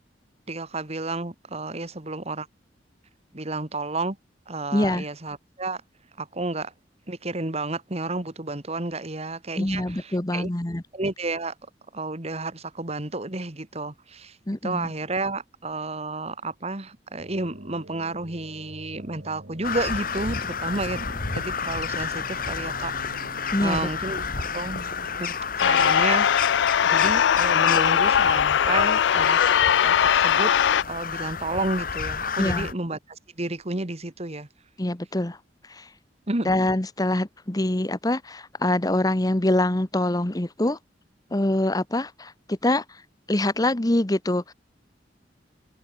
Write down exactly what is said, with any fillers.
Di Kakak bilang, eee, ya sebelum orang bilang tolong, eee, Iya. ya seharusnya aku nggak mikirin banget nih orang butuh bantuan nggak ya, kayaknya Iya, betul kayaknya banget. ini deh ya, eee, udah harus aku bantu deh gitu. Itu Mhm. akhirnya, eee, apa, eee, ya mempengaruhi mentalku juga gitu, terutama ya tadi terlalu sensitif kali ya, Kak. Iya, Eee, mungkin betul. gitu, mungkin sarannya jadi, eee, menunggu sampai, eee, si orang tersebut, eee, bilang tolong gitu ya, aku jadi Iya. membatasi dirikunya di situ ya. Iya, betul. Mhm. Dan setelah di apa, ada orang yang bilang tolong itu, eee, apa, kita lihat lagi gitu